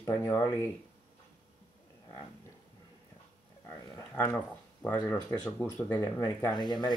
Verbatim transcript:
spagnoli hanno quasi lo stesso gusto degli americani. Gli americani